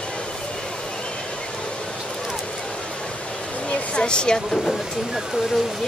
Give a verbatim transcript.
Zasiadł na tym naturą.